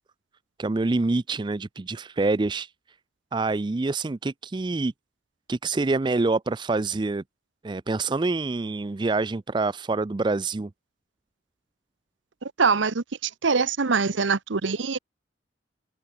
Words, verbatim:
que é o meu limite, né, de pedir férias. Aí, assim, o que que, que que seria melhor para fazer, é, pensando em viagem para fora do Brasil? Então, mas o que te interessa mais é natureza?